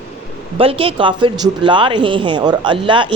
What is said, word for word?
बल्कि काफिर झुटला रहे हैं और अल्लाह